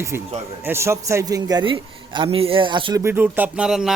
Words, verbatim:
সাইফিং সব সাইফিং গাড়ি আমি আসলে ভিডিওটা আপনারা না